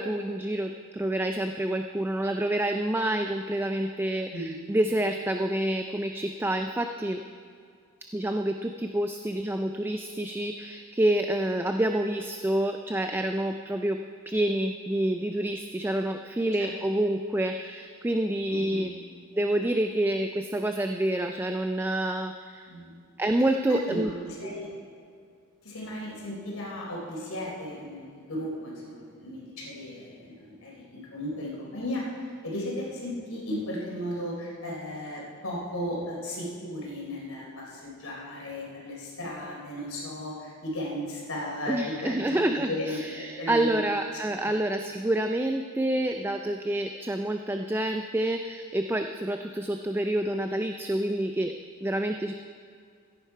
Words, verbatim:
tu in giro troverai sempre qualcuno, non la troverai mai completamente deserta come, come città. Infatti diciamo che tutti i posti, diciamo, turistici che eh, abbiamo visto, cioè erano proprio pieni di, di turisti, c'erano file ovunque, quindi devo dire che questa cosa è vera, cioè non è molto... Tu ti sei, ti sei mai sentita o vi siete in gruppo, insomma, mi dicevi, eri comunque in compagnia, e vi siete sentiti in qualche modo eh, poco eh, sicuri nel passeggiare per le strade, non so, i gangsta, tutte queste gente Allora, eh, pericolose? allora sicuramente, dato che c'è molta gente e poi soprattutto sotto periodo natalizio, quindi che veramente